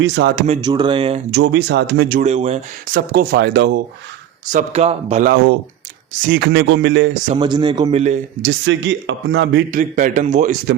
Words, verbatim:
भी साथ में जुड़ रहे हैं, जो भी साथ में जुड़े हुए हैं, सबको फ़ायदा हो, सबका भला हो, सीखने को मिले, समझने को मिले, जिससे कि अपना भी ट्रिक पैटर्न वो इस्तेमाल